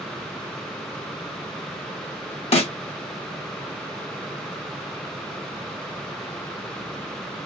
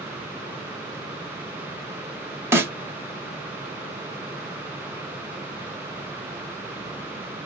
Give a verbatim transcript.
(no speech)